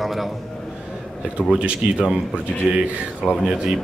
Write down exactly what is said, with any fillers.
Jak to bylo těžké tam proti těch, hlavně té